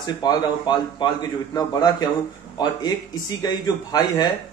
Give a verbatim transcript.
से पाल रहा हूँ, पाल पाल के जो इतना बड़ा किया हूँ। और एक इसी का ही जो भाई है